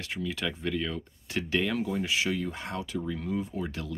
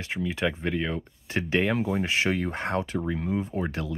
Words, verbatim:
Mister Mutech video. Today I'm going to show you how to remove or delete